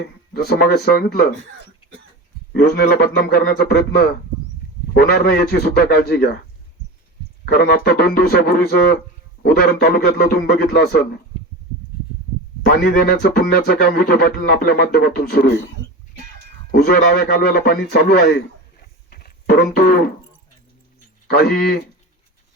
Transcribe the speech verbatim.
जसं मागे सांगितलं योजनेला बदनाम करण्याचा प्रयत्न होणार नाही याची सुद्धा काळजी घ्या. कारण आता दोन दिवसापूर्वीच उदाहरण तालुक्यातलं तुम्ही बघितलं असेल, पाणी देण्याचं पुण्याचं काम विखे पाटील आपल्या माध्यमातून सुरू आहे. उजव्या डाव्या कालव्याला पाणी चालू आहे, परंतु काही